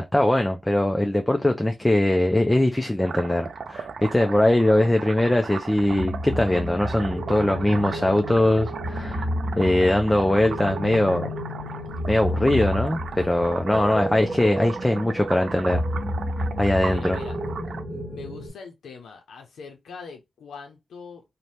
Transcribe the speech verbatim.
Está bueno, pero el deporte lo tenés que... Es, es difícil de entender. Viste, por ahí lo ves de primeras y decís, ¿qué estás viendo? ¿No son todos los mismos autos eh, dando vueltas? Medio, medio aburrido, ¿no? Pero no, no, hay, es que, hay, es que hay mucho para entender ahí Ah, adentro. mira, me gusta el tema acerca de cuánto